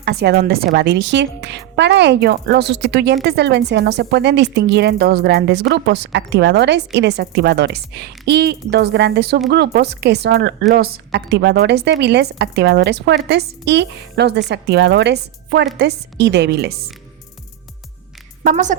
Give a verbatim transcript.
hacia dónde se va a dirigir. Para ello, los sustituyentes del benceno se pueden distinguir en dos grandes grupos, activadores y desactivadores, y dos grandes subgrupos que son los activadores débiles, activadores fuertes, y los desactivadores fuertes y débiles. Vamos a